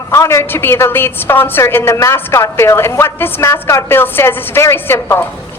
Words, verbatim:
Honored to be the lead sponsor in the mascot bill, and what this mascot bill says is very simple.